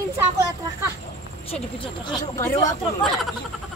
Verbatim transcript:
Sa ako atraka. Siya di pizza atraka. Baru atraka.